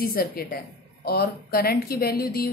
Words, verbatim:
circuit है और current की वैल्यू दी